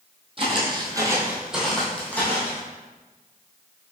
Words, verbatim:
(no speech)